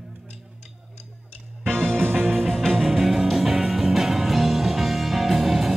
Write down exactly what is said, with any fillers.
(no speech)